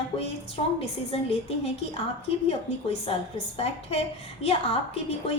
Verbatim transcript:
कोई strong decision लेते हैं कि आपकी भी अपनी कोई सेल्फ रिस्पेक्ट है या आपकी भी कोई